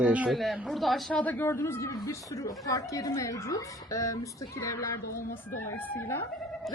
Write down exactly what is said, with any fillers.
Öyle. Burada aşağıda gördüğünüz gibi bir sürü park yeri mevcut. Ee, müstakil evlerde olması dolayısıyla.